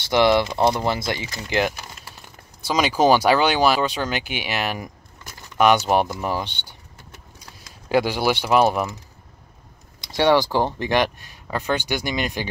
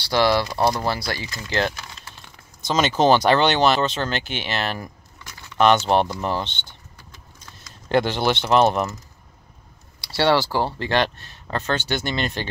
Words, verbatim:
of all the ones that you can get. So many cool ones. I really want Sorcerer Mickey and Oswald the most. Yeah, there's a list of all of them. So yeah, that was cool. We got our first Disney minifigure.